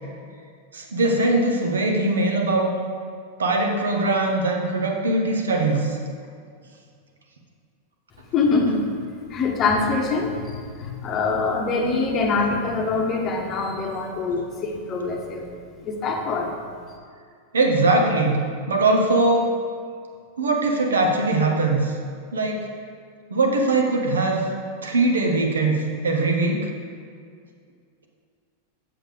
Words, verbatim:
They sent this vague email about pilot programs and productivity studies. Translation? Uh, they read an article about it and now they want to seem progressive. Is that what? Exactly. But also, what if it actually happens? Like, what if I could have three day weekends every week?